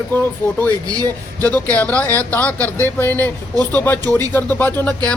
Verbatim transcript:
ਕੋਲ ਫੋਟੋ ਹੈਗੀ ਹੈ ਜਦੋਂ ਕੈਮਰਾ ਐ ਤਾਂ ਕਰਦੇ ਪਏ ਨੇ, ਉਸ ਤੋਂ ਬਾਅਦ ਚੋਰੀ ਕਰਨ ਤੋਂ ਬਾਅਦ ਉਹਨਾਂ ਕੈਮ